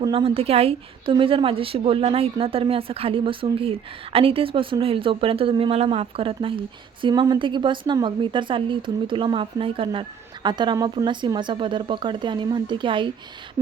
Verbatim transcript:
पुन्हा म्हणते की आई तुम्ही जर माझ्याशी बोलला नाहीत ना तर मी असं खाली बसून घेईल आणि इथेच बसून राहील जोपर्यंत तुम्ही मला माफ करत नाही. सीमा म्हणते की बस ना मग, मी तर चालली इथून, मी तुला माफ नाही करणार. आता रमा पुन्हा सीमाचा पदर पकडते आणि म्हणते की आई